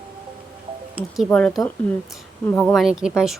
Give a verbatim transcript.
কি বলো তো, ভগবানের কৃপায়